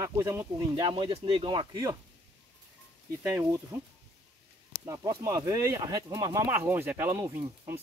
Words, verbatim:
Uma coisa muito linda, é a mãe desse negão aqui, ó. E tem outro, viu? Na próxima vez a gente vai armar mais longe, Zé, pra ela não vir. Vamos